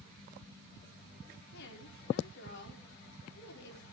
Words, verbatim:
And, after all,